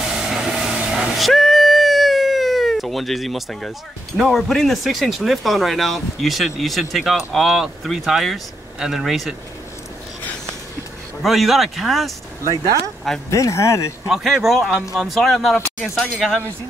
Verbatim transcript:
So one J Z Mustang, guys. No, we're putting the six inch lift on right now. You should you should take out all three tires and then race it. Bro, you got a cast? Like that? I've been had it. Okay, bro, I'm I'm sorry I'm not a fucking psychic. I haven't seen